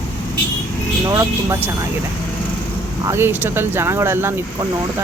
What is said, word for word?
ನೋಡೋಕೆ ತುಂಬ ಚೆನ್ನಾಗಿದೆ. ಹಾಗೆ ಇಷ್ಟೊತ್ತಲ್ಲಿ ಜನಗಳೆಲ್ಲ ನಿಂತ್ಕೊಂಡು ನೋಡ್ತಾ